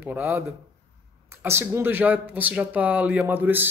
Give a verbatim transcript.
temporada. A segunda já você já está ali amadurecido.